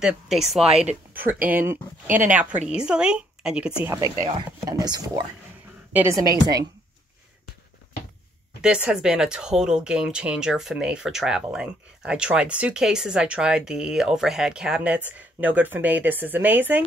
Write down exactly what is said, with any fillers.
the, they slide in, in and out pretty easily. And you can see how big they are. And there's four. It is amazing. This has been a total game changer for me for traveling. I tried suitcases. I tried the overhead cabinets. No good for me. This is amazing.